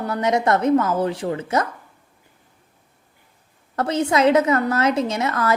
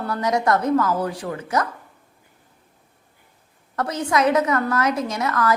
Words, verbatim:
ഒന്നൊന്നര തവി മാവ് ഒഴിച്ചു കൊടുക്കുക. അപ്പോൾ ഈ സൈഡൊക്കെ നന്നായിട്ട് ഇങ്ങനെ